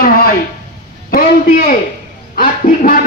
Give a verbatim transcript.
হয়, ফোন দিয়ে আর্থিকভাবে